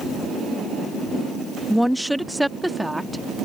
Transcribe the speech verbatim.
One should accept the fact